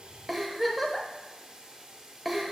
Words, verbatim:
(no speech)